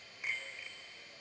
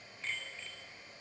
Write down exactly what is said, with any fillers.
(no speech)